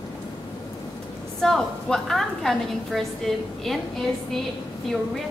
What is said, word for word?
So what I'm kind of interested in is the theoretical